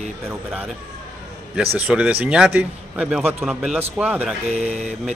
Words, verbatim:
per operare. Gli assessori designati? Noi abbiamo fatto una bella squadra che